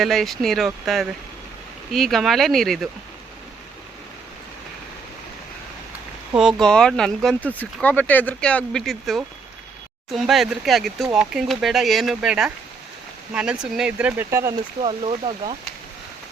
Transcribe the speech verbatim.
ಎಲ್ಲ ಎಷ್ಟು ನೀರು ಹೋಗ್ತಾ ಇದೆ. ಈಗ ಮಳೆ ನೀರಿದು. ಓ ಗಾಡ್, ನನಗಂತೂ ಸಿಕ್ಕಾಬಟ್ಟೆ ಹೆದರಿಕೆ ಆಗಿಬಿಟ್ಟಿತ್ತು. ತುಂಬ ಹೆದರಿಕೆ ಆಗಿತ್ತು. ವಾಕಿಂಗು ಬೇಡ, ಏನೂ ಬೇಡ, ಮನೇಲಿ ಸುಮ್ಮನೆ ಇದ್ದರೆ ಬೆಟರ್ ಅನ್ನಿಸ್ತು ಅಲ್ಲಿ ಹೋದಾಗ.